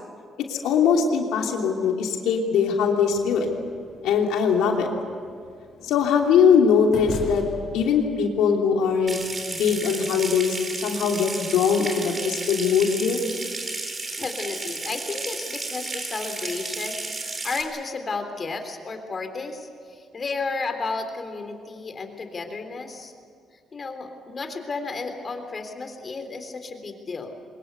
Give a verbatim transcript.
It's almost impossible to escape the holiday spirit, and I love it. So, have you noticed that even people who aren't big on holidays somehow get drawn into the festive mood here? Definitely. I think it's because the celebrations aren't just about gifts or parties, they are about community and togetherness. You know, Noche Buena i- on Christmas Eve is such a big deal.